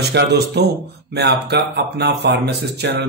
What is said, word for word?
नमस्कार दोस्तों, मैं आपका अपना फार्मासिस्ट चैनल